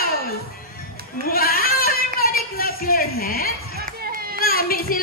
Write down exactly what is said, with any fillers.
Wow, everybody clap your hands. Lami sila.